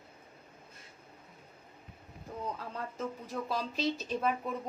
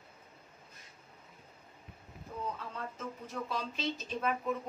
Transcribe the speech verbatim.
তো আমার তো পুজো কমপ্লিট, এবার করব